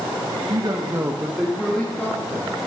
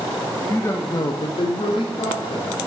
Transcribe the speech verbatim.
You don't know, but they really thought that.